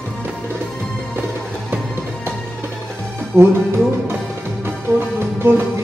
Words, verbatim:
Untuk untuk